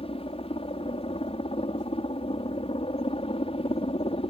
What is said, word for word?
(no speech)